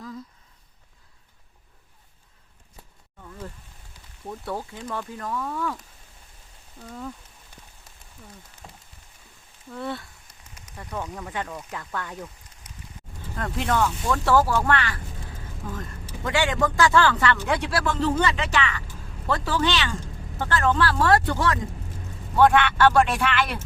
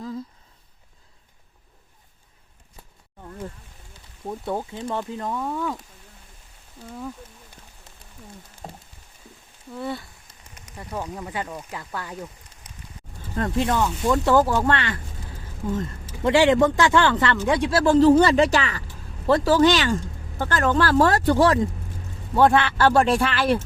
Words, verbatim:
ฝนตกเห็นบ่พี่น้องเออเออตาทองยังมาชัดออกจากป่าอยู่พี่น้องฝนตกออกมาบ่ได้เดี๋ยวเบิ่งตาทองซ้ำเดี๋ยวจะไปเบิ่งอยู่เฮือนเด้อจ้าฝนตกแห้งประกาศออกมาเมื่อทุกคนบ่ทาบ่ได้ทาย